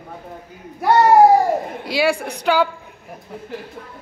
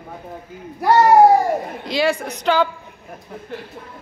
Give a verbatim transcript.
Yes, stop.